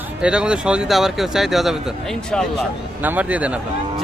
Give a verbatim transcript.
এরকম যদি সহযোগিতা আবার কেউ চাই দেওয়া যাবে তো ইনশাআল্লাহ। নাম্বার দিয়ে দেন আপনার।